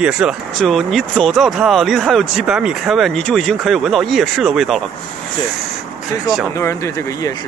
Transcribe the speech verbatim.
夜市了，就你走到它，离它有几百米开外，你就已经可以闻到夜市的味道了。对，所以说很多人对这个夜市